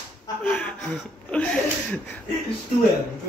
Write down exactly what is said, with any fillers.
Itu ya.